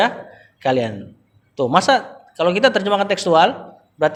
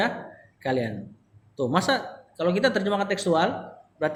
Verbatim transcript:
kalian. Tuh, masa kalau kita terjemahkan tekstual berarti